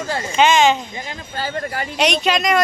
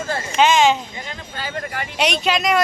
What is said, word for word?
হ্যাঁ এইখানে